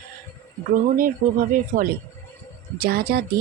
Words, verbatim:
গ্রহণের প্রভাবের ফলে যা যা দিন